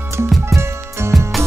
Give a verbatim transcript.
(no speech)